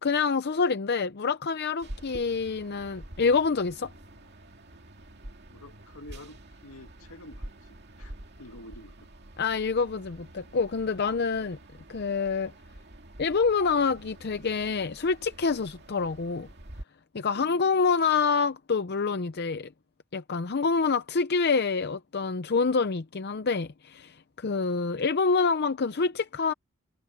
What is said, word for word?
그냥 소설인데 무라카미 하루키는 읽어본 적 있어? 무라카미 하루키 책은 봤지. 읽어보지 못했고. 아 읽어보지 못했고 근데 나는 그 일본 문학이 되게 솔직해서 좋더라고. 그러니까 한국 문학도 물론 이제 약간 한국 문학 특유의 어떤 좋은 점이 있긴 한데 그 일본 문학만큼 솔직한